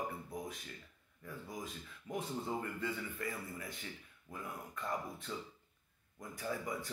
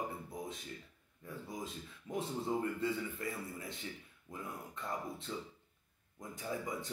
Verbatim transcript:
fucking bullshit. That's bullshit. Most of us over there visiting family when that shit, when um, Kabul took, when Taliban took